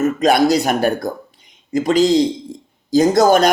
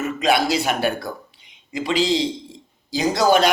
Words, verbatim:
உருட்டில் அங்கேயும் சண்டை இருக்கும். இப்படி எங்கே போனாலும்